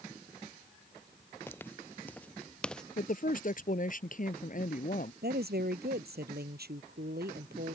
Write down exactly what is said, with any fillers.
But the first explanation came from Andy Lump. "That is very good," said Ling Chu coolly, and pulled